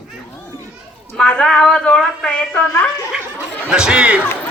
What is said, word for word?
माझा आवाज ओळखता येतो ना? नशीब